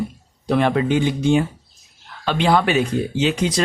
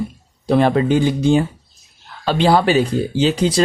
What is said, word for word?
तो हम यहाँ पे डी लिख दिए। अब यहाँ पे देखिए ये खींच